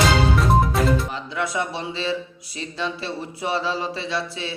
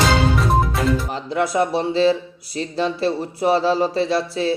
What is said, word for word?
মাদ্রাসা বন্ধের সিদ্ধান্তে উচ্চ আদালতে যাচ্ছে